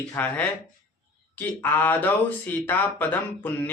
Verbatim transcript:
लिखा है कि आदौ सीता पदम पुण्य